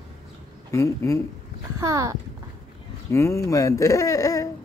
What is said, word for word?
Hmm, hmm. Ha. Hmm, mende.